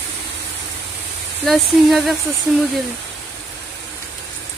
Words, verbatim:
Là, c'est une averse assez modérée.